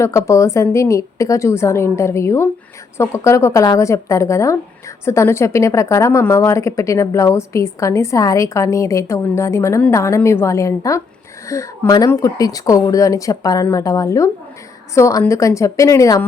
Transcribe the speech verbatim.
ఒక పర్సన్ది నీట్గా చూసాను ఇంటర్వ్యూ. సో ఒక్కొక్కరికి ఒకలాగా చెప్తారు కదా. సో తను చెప్పిన ప్రకారం అమ్మవారికి పెట్టిన బ్లౌజ్ పీస్ కానీ శారీ కానీ ఏదైతే ఉందో అది మనం దానం ఇవ్వాలి అంట, మనం కుట్టించుకోకూడదు అని చెప్పారనమాట వాళ్ళు. సో అందుకని చెప్పి నేను ఇది అమ్మ